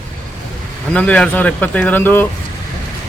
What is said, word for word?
ಹನ್ನೊಂದು ಎರಡು ಸಾವಿರದ ಇಪ್ಪತ್ತೈದರಂದು